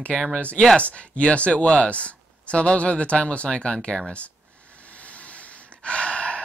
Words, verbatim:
cameras? Yes, yes it was. So those are the timeless Nikon cameras.